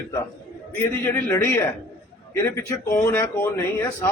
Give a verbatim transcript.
भी ਇਹਦੀ ਜਿਹੜੀ ਲੜੀ ਹੈ ਇਹਦੇ ਪਿੱਛੇ ਕੌਣ ਹੈ ਕੌਣ ਨਹੀਂ ਹੈ।